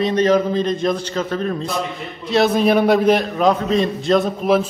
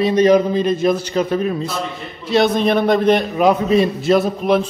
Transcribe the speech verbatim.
Bey'in de yardımıyla cihazı çıkartabilir miyiz? Tabii ki. Cihazın yanında bir de Rafi Bey'in cihazın kullanıcı